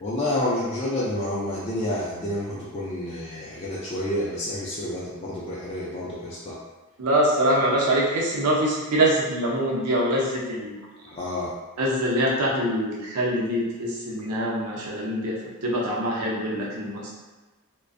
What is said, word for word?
والله هو مش مش هنقدر، ما هو الدنيا الدنيا ممكن تكون جدت شويه، بس اجي السوري بقى برضه كل حاجه برضه قشطه. لا الصراحه ما يبقاش عليك، تحس ان هو في في لذه الليمون دي، او لذه ال- اه. اللذه اللي هي بتاعت الخل دي، تحس انها هم شغالين بيها، فبتبقى طعمها حلو غير الاكل المصري.